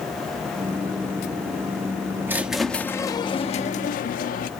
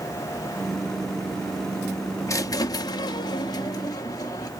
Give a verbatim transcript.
(no speech)